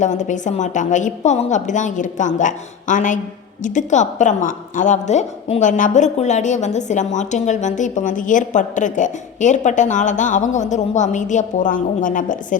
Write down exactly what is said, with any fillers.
வந்து பேச மாட்டாங்க. இப்போ அவங்க அப்படி தான் இருக்காங்க. ஆனால் இதுக்கு அப்புறமா அதாவது உங்கள் நபருக்குள்ளாடியே வந்து சில மாற்றங்கள் வந்து இப்போ வந்து ஏற்பட்டிருக்கு. ஏற்பட்டனால தான் அவங்க வந்து ரொம்ப அமைதியாக போகிறாங்க உங்கள் நபர். சரி,